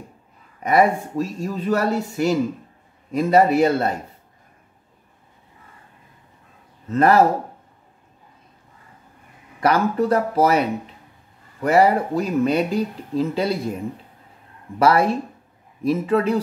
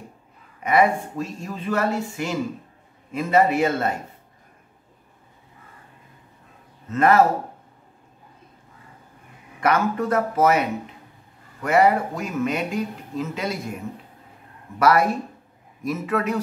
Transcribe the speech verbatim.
as we usually seen in the real life. Now come to the point where we made it intelligent by introducing